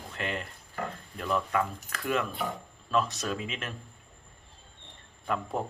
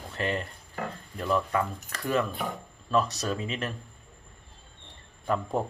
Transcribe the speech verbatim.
โอเคเดี๋ยวเราตำเครื่องเนาะเสริมอีกนิดนึงตำพวก